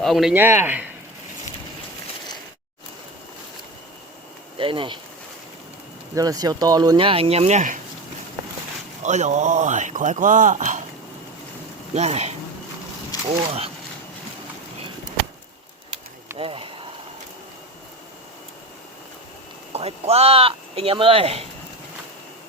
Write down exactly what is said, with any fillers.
Ông này nha. Đây này. Rất là siêu to luôn nhá anh em nhá. Ôi rồi, khoái quá. Này. Ôi. Đây. Khoái quá anh em ơi.